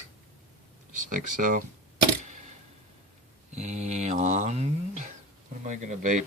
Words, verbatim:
just like so. And what am I gonna vape?